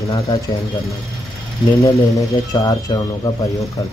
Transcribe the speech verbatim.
सेना का चयन करना, निर्णय लेने के चार चरणों का प्रयोग करते